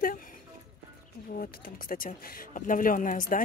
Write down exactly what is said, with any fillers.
Вот, там, кстати, обновленное здание.